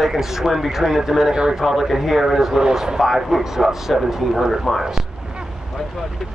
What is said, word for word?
They can swim between the Dominican Republic and here in as little as five weeks, about seventeen hundred miles.